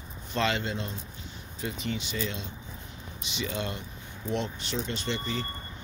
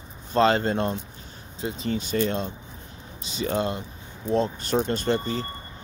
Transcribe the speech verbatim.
five and um fifteen say uh, see, uh walk circumspectly.